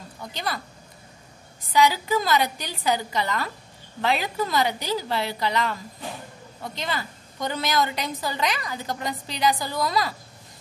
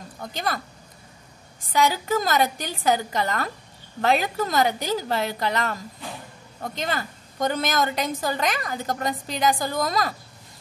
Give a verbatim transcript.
ஓகேவா? சறுக்கு மரத்தில் சறுக்கலாம், வழுக்கு மரத்தில் வழுக்கலாம். ஓகேவா? பொறுமையா ஒரு டைம் சொல்றேன், அதுக்கப்புறம் ஸ்பீடா சொல்லுவோமா?